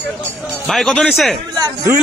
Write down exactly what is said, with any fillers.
ভাই কত নিছে?